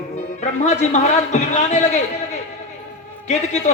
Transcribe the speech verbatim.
ब्रह्मा जी महाराज बुलाने लगे, केतकी तो